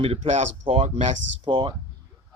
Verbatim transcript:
Me to Plaza Park, Masters Park.